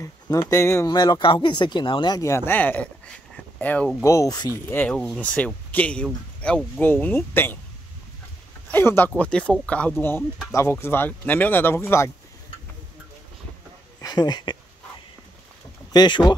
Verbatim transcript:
Não tem o melhor carro que esse aqui não, né? Adianta. É, é o Golf, é o não sei o que, é o Gol, não tem. Aí eu da cortei foi o carro do homem, da Volkswagen. Não é meu, não é da Volkswagen. Fechou.